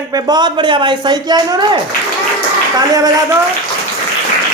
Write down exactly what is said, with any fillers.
पे बहुत बढ़िया भाई, सही किया इन्होंने, तालियां बजा दो।